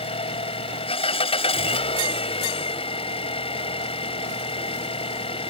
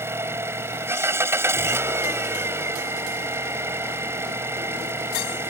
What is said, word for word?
(no speech)